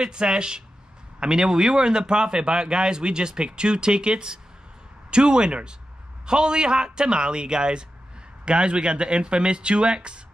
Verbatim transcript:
sesh. I mean, if we were in the profit, but guys, we just picked two tickets, two winners. Holy hot tamale, guys. Guys, we got the infamous two X.